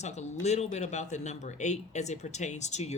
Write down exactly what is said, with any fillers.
talk a little bit about the number eight as it pertains to your